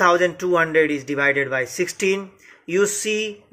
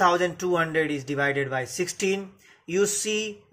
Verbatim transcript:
one thousand two hundred is divided by sixteen. You see